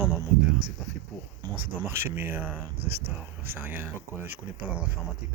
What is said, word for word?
dans le moteur. C'est pas fait pour. Moi ça doit marcher, mais euh, Zestar, c'est rien. Au collège, je connais pas dans l'informatique.